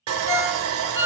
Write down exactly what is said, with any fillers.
(no speech)